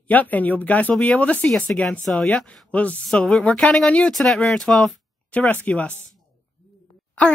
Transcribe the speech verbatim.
Yep, and you guys will be able to see us again. So, yeah, well, so we're, we're counting on you, Toadette Rare twelve, to rescue us.